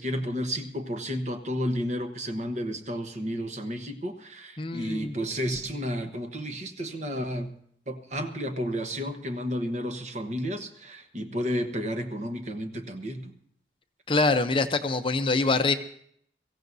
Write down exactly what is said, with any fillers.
quiere poner cinco por ciento a todo el dinero que se mande de Estados Unidos a México. Mm. Y pues es una, como tú dijiste, es una amplia población que manda dinero a sus familias y puede pegar económicamente también. Claro, mirá, está como poniendo ahí barreras